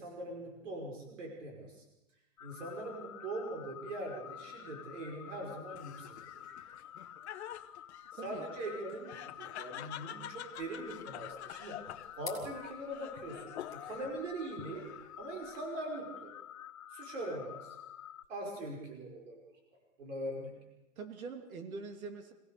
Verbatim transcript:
İnsanların mutlu olmasını bekleyemez. İnsanların mutlu olmadığı bir yerde de şiddete eğilim her zaman yüksek. Sadece ekonomi yani çok derin bir konu aslında. Bazı ülkelere bakıyorsun, ekonomileri iyi değil ama insanlar mutlu. Suç oranı az. Asya ülkeleri olabilir. Buna örnek. Tabii canım, Endonezya mesela